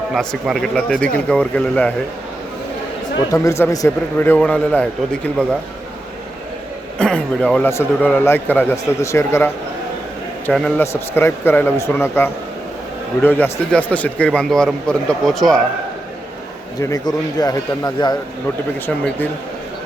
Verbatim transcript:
नाशिक मार्केटला, ते देखील कव्हर केलेलं आहे. कोथिंबीरचा मी सेपरेट व्हिडिओ बनवलेला आहे, तो देखील बघा. व्हिडिओ आवडला असेल तर व्हिडिओला लाईक करा, जास्त तर शेअर करा, चॅनलला सबस्क्राईब करायला विसरू नका. व्हिडिओ जास्तीत जास्त शेतकरी बांधवांपर्यंत पोहोचवा, जेणेकरून जे आहे त्यांना ज्या नोटिफिकेशन मिळतील